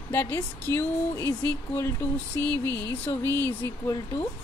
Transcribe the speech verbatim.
that is Q is equal to C V. So V is equal to